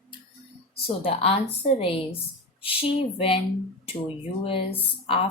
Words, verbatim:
So the answer is she went to U S after